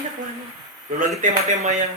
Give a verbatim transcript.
Lo lagi tema-tema yang